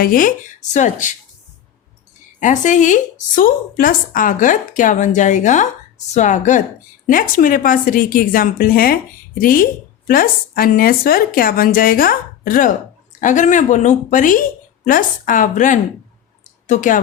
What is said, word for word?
ये स्वच्छ। ऐसे ही सु प्लस आगत क्या बन जाएगा, स्वागत। नेक्स्ट मेरे पास री की एग्जाम्पल है, री प्लस अन्य स्वर क्या बन जाएगा, र। अगर मैं बोलूँ परी प्लस आवरण तो क्या